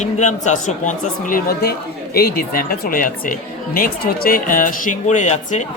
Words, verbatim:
তিন গ্রাম চারশো পঞ্চাশ মিলির মধ্যে এই ডিজাইনটা চলে যাচ্ছে। নেক্সট হচ্ছে সিঙ্গুরে যাচ্ছে